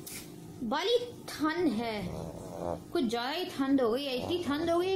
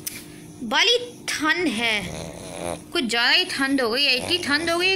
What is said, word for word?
बाली ठंड है, कुछ ज़्यादा ही ठंड हो गई है। इतनी ठंड हो गई